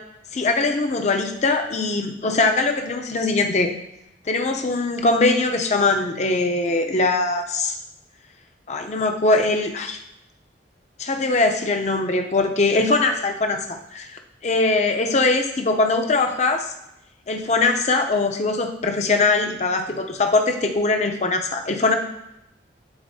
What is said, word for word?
Sí, acá le decimos mutualista y, o sea, acá lo que tenemos es lo siguiente. Tenemos un convenio que se llaman eh, las... Ay, no me acuerdo, el... Ay, ya te voy a decir el nombre, porque... El FONASA, el FONASA. Eh, eso es, tipo, cuando vos trabajás, el FONASA, o si vos sos profesional y pagás tipo tus aportes, te cubren el FONASA. El FONASA